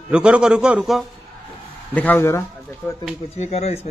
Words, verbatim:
रुको रुको रुको रुको दिखाओ जरा। देखो तुम कुछ भी करो इसमें